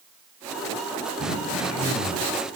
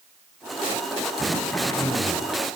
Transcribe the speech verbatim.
(no speech)